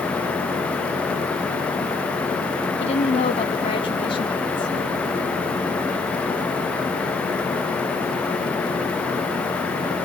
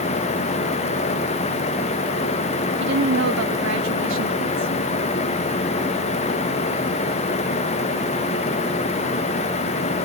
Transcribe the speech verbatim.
He didn't know about the graduation dates.